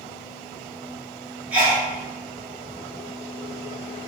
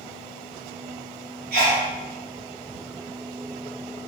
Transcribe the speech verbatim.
(no speech)